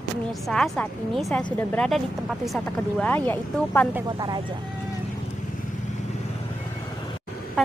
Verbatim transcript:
Pemirsa, saat ini saya sudah berada di tempat wisata kedua, yaitu Pantai Kota Raja.